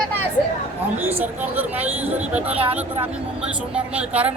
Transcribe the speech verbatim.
आम्ही सरकार जर नाही जरी भेटायला आलं तर आम्ही मुंबई सोडणार नाही, कारण